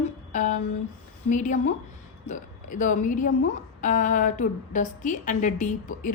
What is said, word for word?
medium ఇదో medium to dusky and deep